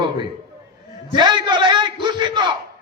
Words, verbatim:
হবে। যেই দলে এই ঘোষিত